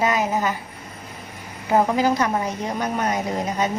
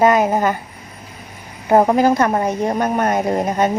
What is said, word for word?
ได้นะคะเราก็ไม่ต้องทำอะไรเยอะมากมายเลยนะคะ